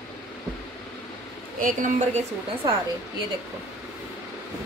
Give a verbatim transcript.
एक नंबर के सूट हैं सारे, ये देखो